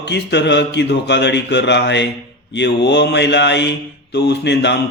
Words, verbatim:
किस तरह की धोखाधड़ी कर रहा है। ये वो महिला आई तो उसने दाम